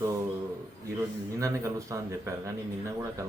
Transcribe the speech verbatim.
so ఈరోజు నిన్ననే కలుస్తా అని చెప్పారు, కానీ నిన్న కూడా కలు